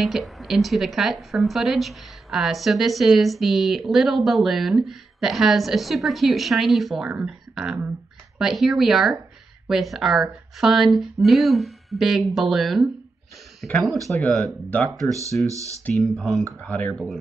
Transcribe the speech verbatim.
make it into the cut from footage. Uh, so this is the little balloon that has a super cute shiny form. Um, but here we are with our fun new big balloon. It kind of looks like a Doctor Seuss steampunk hot air balloon.